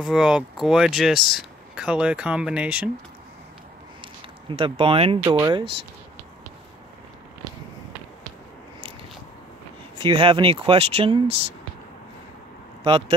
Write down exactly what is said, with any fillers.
Overall gorgeous color combination. The barn doors. If you have any questions about this,